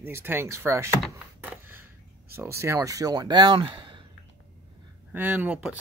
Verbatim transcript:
these tanks fresh. So we'll see how much fuel went down, and we'll put